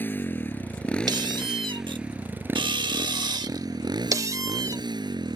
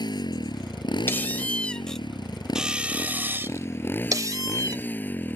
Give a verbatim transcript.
(no speech)